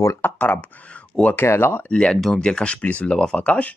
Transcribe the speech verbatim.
هو الاقرب وكاله اللي عندهم ديال كاش بليس ولا وفا كاش،